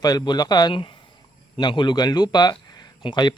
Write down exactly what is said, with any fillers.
File Bulacan ng hulugan lupa. Kung kayo